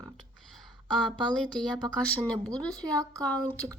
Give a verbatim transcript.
От. А палити я поки що не буду свій аккаунтик,